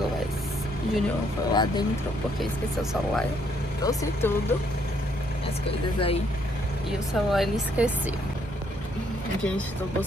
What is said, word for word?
Junior foi lá dentro porque esqueceu o celular. Trouxe tudo, as coisas aí, e o celular ele esqueceu. Gente, tô